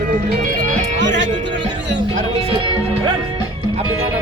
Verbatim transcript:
আপনি